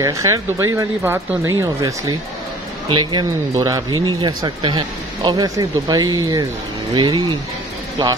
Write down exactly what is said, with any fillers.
खैर दुबई वाली बात तो नहीं ऑब्वियसली, लेकिन बुरा भी नहीं कह सकते हैं। Obviously Dubai is very